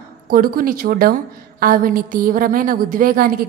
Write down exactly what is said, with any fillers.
కొడుకుని చూడడం ఆవిడ్ని తీవ్రమైన ఉద్వేగానికి